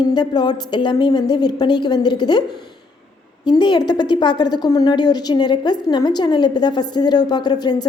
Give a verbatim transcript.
இந்த பிளாட்ஸ் எல்லாமே வந்து விற்பனைக்கு வந்திருக்குது. இந்த இடத்த பற்றி பார்க்குறதுக்கு முன்னாடி ஒரு சின்ன ரெக்வஸ்ட், நம்ம சேனல் இப்போ தான் ஃபஸ்ட்டு தடவை பார்க்குற ஃப்ரெண்ட்ஸ்